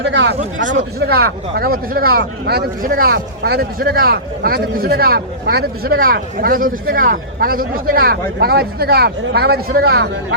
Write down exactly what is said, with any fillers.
টাকা টাকা বত্রিশ টাকা টাকা বত্রিশ টাকা টাকা তেত্রিশ টাকা টাকা তেত্রিশ টাকা টাকা তেত্রিশ টাকা টাকা তেত্রিশ টাকা টাকা চৌত্রিশ টাকা টাকা চৌত্রিশ টাকা টাকা বাইশ টাকা টাকা বাইশ টাকা